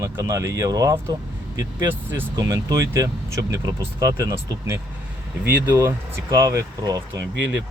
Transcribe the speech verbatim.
на каналі Євроавто. Підписуйтесь, коментуйте, щоб не пропускати наступних відео цікавих про автомобілі.